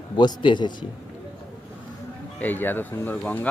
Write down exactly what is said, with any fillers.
বসতে এসেছি। এই যে এত সুন্দর গঙ্গা।